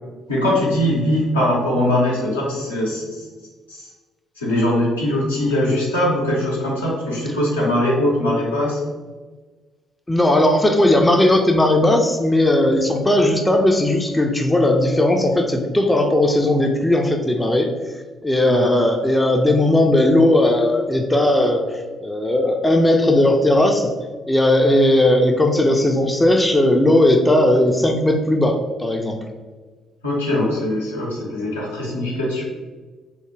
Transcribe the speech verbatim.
Mais quand tu dis vivre par rapport aux marées, ça veut dire que c'est c'est- c'est des genres de pilotis ajustables ou quelque chose comme ça? Parce que je suppose qu'il y a marée haute, marée basse. Non, alors en fait, ouais, il y a marée haute et marée basse, mais euh, ils sont pas ajustables, c'est juste que tu vois la différence, en fait, c'est plutôt par rapport aux saisons des pluies, en fait, les marées. Et, D'accord. euh, et à des moments, ben, l'eau euh, est à euh, un mètre de leur terrasse, et, euh, et, euh, et quand c'est la saison sèche, euh, l'eau est à euh, cinq mètres plus bas, par exemple. Ok, donc c'est c'est- ouais, c'est des écarts très significatifs.